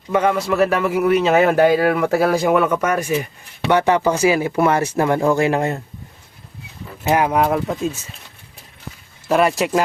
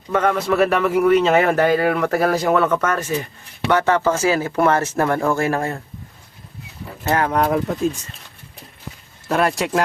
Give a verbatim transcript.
Baka mas maganda maging uwi niya ngayon dahil matagal na siyang walang kapares eh. Bata pa kasi yan eh, pumaris naman, okay na ngayon. Kaya mga kalpatids, tara check na.